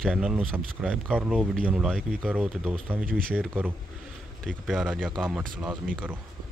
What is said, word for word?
Channel नूं subscribe कर लो, video नूं लाइक भी करो तो दोस्तों में भी शेयर करो तो एक प्यारा जिहा कमेंट्स लाजमी करो।